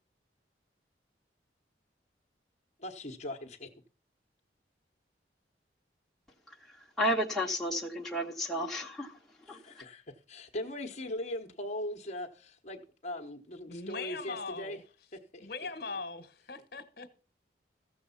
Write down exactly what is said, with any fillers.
Plus she's driving. I have a Tesla, so it can drive itself. Did everybody see Liam Paul's uh, like um, little stories Whammo. yesterday? Whammo!